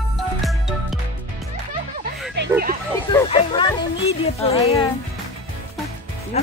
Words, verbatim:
Thank you. Because I run immediately. Oh, yeah.